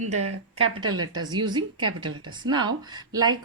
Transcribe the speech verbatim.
in the capital letters, using capital letters. Now, like